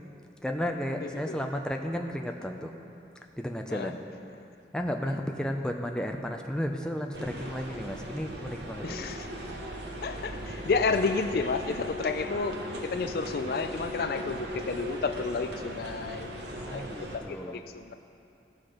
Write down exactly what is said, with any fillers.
Karena kayak saya selama trekking kan keringetan tuh di tengah jalan. Saya nggak pernah kepikiran buat mandi air panas dulu, habis itu lanjut trekking lagi nih mas. Ini unik banget. Dia air dingin sih mas. Di satu trek itu kita nyusur sungai, cuman kita naik bukitnya dulu, terus lagi ke sungai. Naik bukit lagi ke sungai.